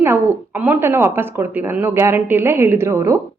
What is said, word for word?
ನಾವು ಅಮೌಂಟನ್ನು ವಾಪಸ್ ಕೊಡ್ತೀವಿ ಅನ್ನೋ ಗ್ಯಾರಂಟಿಯಲ್ಲೇ ಹೇಳಿದರು ಅವರು.